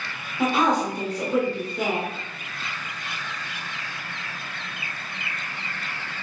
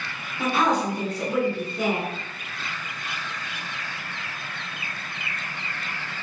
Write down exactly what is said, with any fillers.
And Allison thinks it wouldn't be fair.